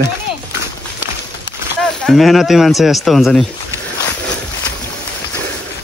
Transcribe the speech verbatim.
मेहनती मान्छे यस्तो हुन्छ नि।